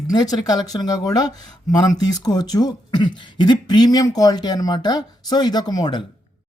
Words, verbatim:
Signature కలెక్షన్గా కూడా మనం తీసుకోవచ్చు. ఇది ప్రీమియం క్వాలిటీ అనమాట. సో ఇదొక మోడల్.